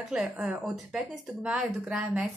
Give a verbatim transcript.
Dakle, od petnaestog maja do kraja meseca